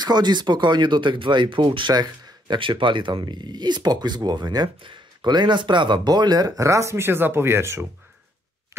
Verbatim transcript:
Schodzi spokojnie do tych dwa i pół, trzech, jak się pali tam i, i spokój z głowy, nie? Kolejna sprawa, boiler raz mi się zapowietrzył.